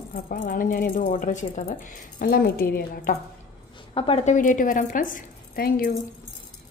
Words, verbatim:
അപ്പോൾ അതാണ് ഞാനിത് ഓർഡർ ചെയ്തത്. നല്ല മെറ്റീരിയലാണ് കേട്ടോ. അപ്പോൾ അടുത്ത വീഡിയോ ആയിട്ട് വരാം ഫ്രണ്ട്സ്. Thank you.